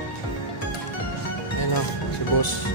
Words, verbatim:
Ayan o, si boss.